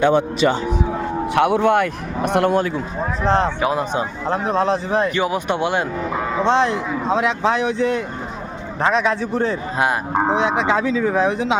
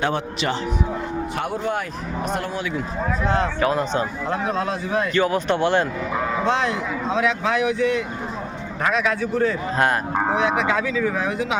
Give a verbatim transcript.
বাচ্চা সাগর ভাই, আসসালামু আলাইকুম। কেমন আছেন? আলহামদুলিল্লাহ ভালো আছি ভাই। কি অবস্থা বলেন? ভাই আমার এক ভাই ওই যে ঢাকা গাজীপুরের, হ্যাঁ ওই একটা গাভী নেবে ভাই, ওই জন্য